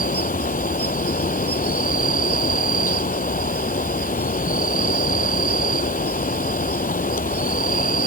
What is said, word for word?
(no speech)